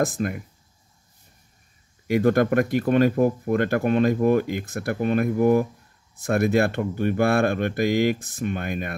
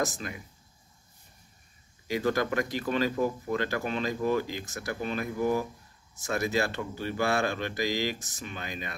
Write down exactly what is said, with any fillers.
plus nine এই দুটাৰ পৰা কি কমন আহিব four এটা কমন আহিব x এটা কমন আহিব চাৰি দিয়ে আঠক দুইবাৰ আৰু এটা x মাইনাস